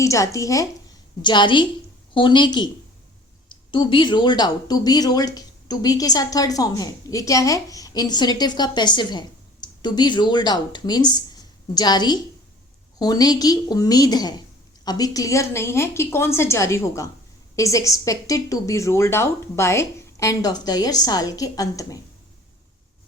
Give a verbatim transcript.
की जाती है जारी होने की, to be rolled out. To be rolled, to be के साथ थर्ड फॉर्म है, ये क्या है, इन्फिनेटिव का पैसिव है। To be rolled out means जारी होने की उम्मीद है, अभी क्लियर नहीं है कि कौन सा जारी होगा। Is expected to be rolled out by end of the year, साल के अंत में।